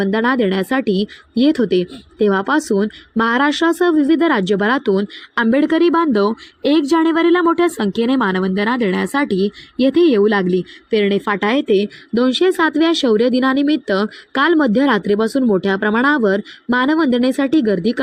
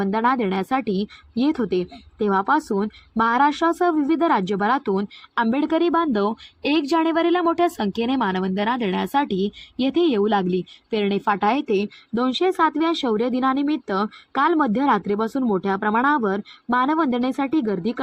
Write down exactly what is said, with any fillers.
वंदना देण्यासाठी येत होते तेव्हापासून महाराष्ट्रासह विविध राज्यभरातून आंबेडकरी बांधव एक जानेवारीला मोठ्या संख्येने मानवंदना देण्यासाठी येथे येऊ लागली। पेरणे फाटा येथे दोनशे सातव्या शौर्य दिनानिमित्त काल मध्यरात्रीपासून मोठ्या प्रमाणावर मानवंदनेसाठी गर्दी